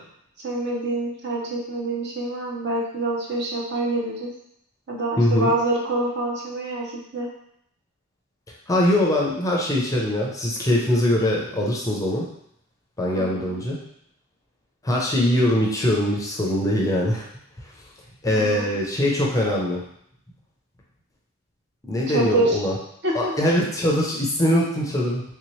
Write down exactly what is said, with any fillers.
Sevmediğin, tercih etmediğin bir şey var mı? Belki biz alışveriş yapar geliriz. Ya da Hı işte hı. bazıları kola falan içemiyor ya erkekler. Ha yo, ben her şeyi içerim ya. Siz keyfinize göre alırsınız onu. Ben gelmeden önce. Her şeyi yiyorum, içiyorum. Hiç sorun değil yani. Ee, şey çok önemli. Ne deniyor Çalış. ona? Aa, evet, çalış. İsmini unuttum, çalış.